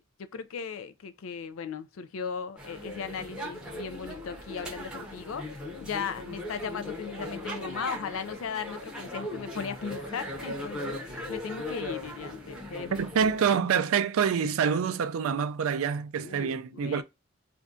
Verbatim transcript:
Yo creo que, que, que, bueno, surgió eh, ese análisis bien bonito aquí hablando contigo. Ya me está llamando precisamente mi mamá, ojalá no sea dar otro consejo que me pone a pensar. Me tengo que ir ya. Perfecto, perfecto, y saludos a tu mamá por allá, que esté bien. Igual.